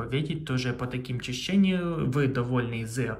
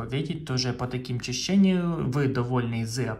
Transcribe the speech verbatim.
Видите, тоже по таким чищению вы довольны з